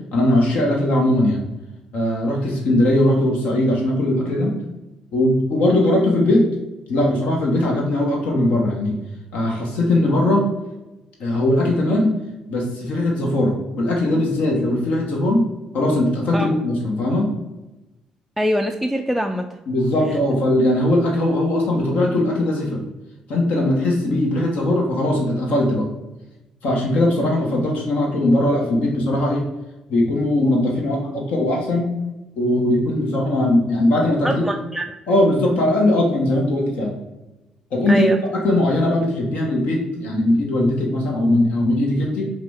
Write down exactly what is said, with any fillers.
انا من عشاق الاكل ده عموما يعني. آه رحت اسكندريه ورحت بورسعيد عشان اكل الاكل ده، و- وبرضه جربته في البيت. لا بصراحه في البيت عجبني قوي اكتر من بره يعني. آه حسيت ان بره آه، هو الاكل تمام، بس في ريحه زفاره، والاكل ده بالذات لو في ريحه زفاره خلاص انت اتقفلت اه، منه اصلا، فاهمه؟ ايوه، ناس كتير كده عامه. بالظبط اه. فال يعني هو الاكل هو هو اصلا بطبيعته الاكل ده زفر، فانت لما تحس بيه بريحه زفاره فخلاص انت اتقفلت بقى. فعشان كده بصراحه ما فضلتش ان انا اكله من بره، لا في البيت بصراحه ايه بيكونوا منضفين أك- اكتر واحسن، وبيكون بصراحه ما يعني بعد ما تاكليه. اضمن يعني. اه بالظبط، على الاقل اضمن زي ما انت قلت فعلا. طب انت ايه ايوه. اكله معينه بقى بتحبيها من البيت، يعني من ايد والدتك مثلا او من او من ايدك انت؟